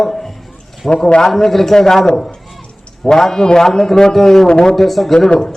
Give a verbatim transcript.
ఒక వాల్మీకులకే కాదు వాకి వాల్మీకులు ఓటే ఓటేస్తే గెలుడు